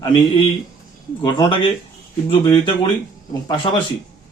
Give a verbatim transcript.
আমি এই ঘটনাটাকে তীব্র বিরোধিতা করি এবং পাশাপাশি